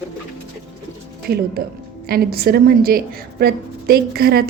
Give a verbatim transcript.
Feel होतं. आणि दुसरं म्हणजे प्रत्येक घरातल्या